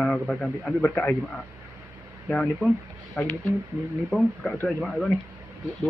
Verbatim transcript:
kepada ambil, ambil berkat hari Jumaat. Dan ni pun hari ni pun ni, ni pun berkat betul hari Jumaat juga ni. Dua, dua